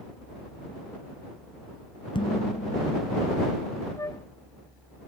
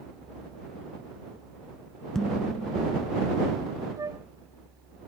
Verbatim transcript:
(no speech)